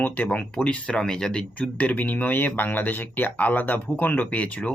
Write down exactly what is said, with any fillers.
এবং পরিশ্রমে যাদের যুদ্ধের বিনিময়ে বাংলাদেশ একটি আলাদা ভূখণ্ড পেয়েছিল